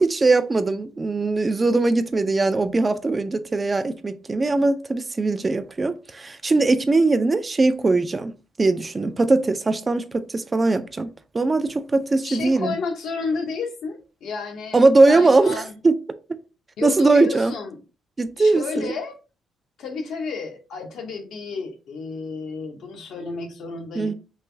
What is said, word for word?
Hiç şey yapmadım. Hmm, Zoruma gitmedi yani o bir hafta boyunca tereyağı ekmek yemeği ama tabii sivilce yapıyor. Şimdi ekmeğin yerine şey koyacağım diye düşündüm. Patates, haşlanmış patates falan yapacağım. Normalde çok Bir patatesçi şey değilim. koymak zorunda değilsin. Yani Ama ben şu doyamam. an yok Nasıl doyacağım? doyuyorsun. Ciddi misin? Şöyle tabii tabii ay tabii bir e, bunu söylemek Hı. zorundayım.